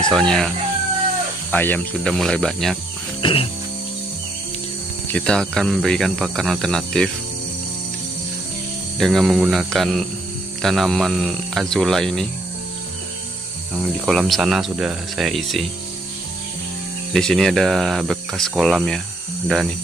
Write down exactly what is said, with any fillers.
Misalnya ayam sudah mulai banyak, kita akan memberikan pakan alternatif dengan menggunakan tanaman azula ini yang di kolam sana sudah saya isi. Di sini ada bekas kolam ya, ada nih